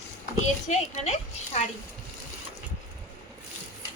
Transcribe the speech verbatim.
দিয়েছে এখানে শাড়ি।